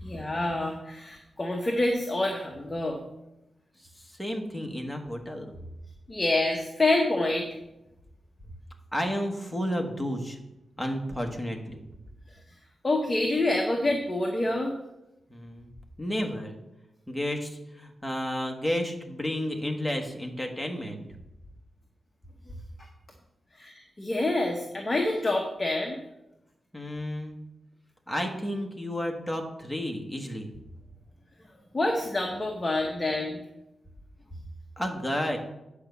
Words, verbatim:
Yeah, confidence or hunger. Same thing in a hotel. Yes, fair point. I am full of those, unfortunately. Okay, do you ever get bored here? Mm, Never. Guests, uh, guests bring endless entertainment. Yes, am I the top ten? Hmm, I think you are top three easily. What's number one then? A guy